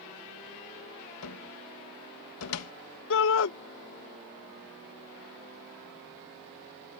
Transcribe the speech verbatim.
Philip!